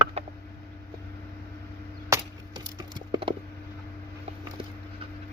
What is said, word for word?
(no speech)